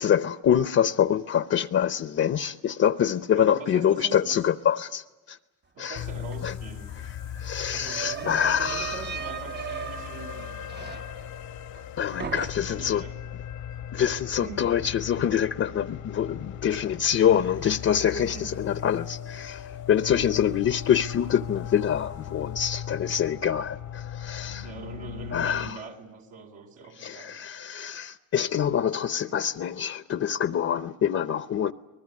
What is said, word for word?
Das ist einfach unfassbar unpraktisch. Und als Mensch, ich glaube, wir sind immer noch biologisch dazu gemacht. Du kannst ja rausgehen. Oh mein Gott, wir sind so, wir sind so deutsch, wir suchen direkt nach einer Definition und ich, du hast ja recht, das ändert alles. Wenn du zum Beispiel in so einem lichtdurchfluteten Villa wohnst, dann ist ja egal. Ja, und wenn du einen Garten hast oder so, ist ja auch egal. Ich glaube aber trotzdem als Mensch, du bist geboren, immer noch.